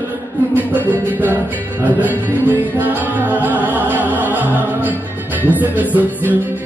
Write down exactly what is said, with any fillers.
Alam di mo ikaw,